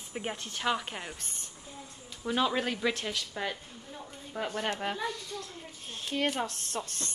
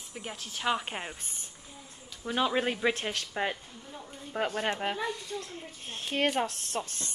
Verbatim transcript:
Spaghetti tacos. We're not really British, but but whatever. Here's our sauce.